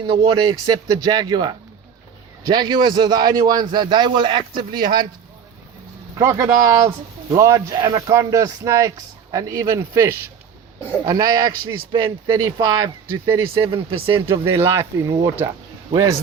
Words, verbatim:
in the water except the jaguar. Jaguars are the only ones that they will actively hunt crocodiles, large anacondas, snakes, and even fish. And they actually spend thirty-five to thirty-seven percent of their life in water. Whereas